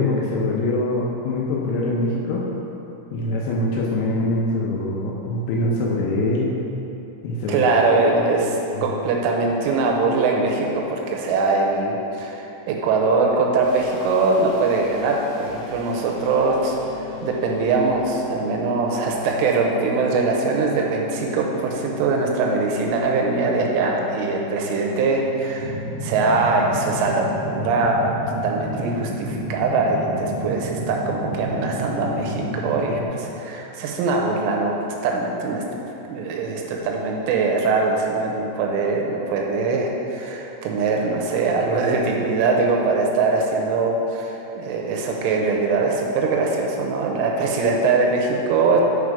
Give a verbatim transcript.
algo que se volvió muy popular en México y le hacen muchos memes o opinan sobre él y se vuelve Claro, e- es completamente una burla en México porque, o sea, en Ecuador contra México no puede ganar. Por ejemplo, nosotros dependíamos, al menos hasta que rompimos relaciones, del veinticinco por ciento de nuestra medicina venía de allá y el presidente, o sea, hizo esa locura totalmente injustificada y después está como que amenazando a México y pues, o sea, es una burla, ¿no? Totalmente, una estu- es totalmente raro, o sea, no puede, no puede tener, no sé, algo de dignidad, digo, para estar haciendo eh, eso que en realidad es súper gracioso, ¿no? La presidenta de México